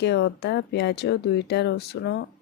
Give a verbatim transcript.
ଟିକେ ଅଦା, ପିଆଜ, ଦୁଇଟା ରସୁଣ